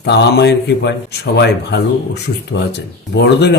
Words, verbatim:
তা আমার কৃপায় সবাই ভালো ও সুস্থ আছেন। বড়দের